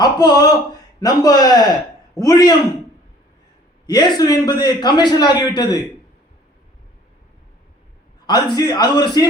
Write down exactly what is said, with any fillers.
அப்போ நம்ம ஊழியம் இயேசு என்பது கமர்ஷியல் ஆகிவிட்டது. அது அது ஒரு